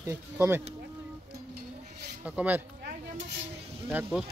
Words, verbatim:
Aquí, come. A comer. Ya, Cruz.